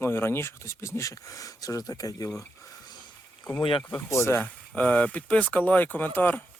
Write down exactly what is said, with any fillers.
Ну і раніше, хтось пізніше, це вже таке діло. Кому як виходить. Все. Підписка, лайк, коментар.